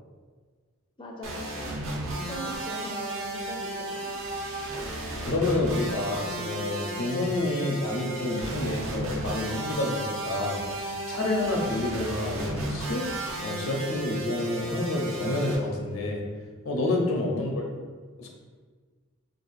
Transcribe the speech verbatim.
맞아. 그러면 우리가 지금 동생이 많이 좀 유튜브에서 많이 인기가 되니까 차례 하나 돌리거나 지하철로 이동하는 그런 걸 정해야 될 것 같은데 어 너는 좀 어떤 걸